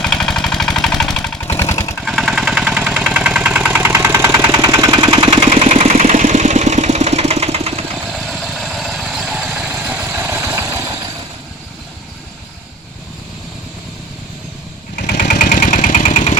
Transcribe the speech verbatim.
(no speech)